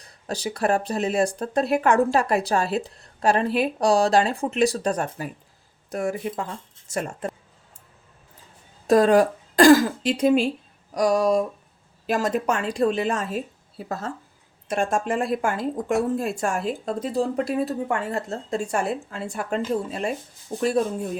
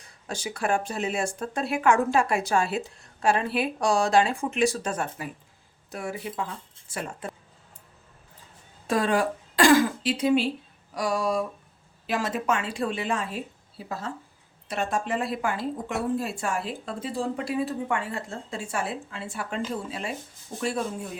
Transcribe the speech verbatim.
असे खराब झालेले असतात, तर हे काढून टाकायचे आहेत कारण हे दाणे फुटले सुद्धा जात नाहीत. तर हे पहा. चला तर तर इथे मी यामध्ये पाणी ठेवलेलं आहे, हे पहा. तर आता आपल्याला हे पाणी उकळवून घ्यायचं आहे. अगदी दोन पटीने तुम्ही पाणी घातलं तरी चालेल आणि झाकण ठेवून याला एक उकळी करून घेऊया.